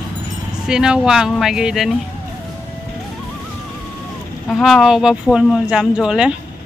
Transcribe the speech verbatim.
Sinawang magay dani. How ba phone mo jam jole.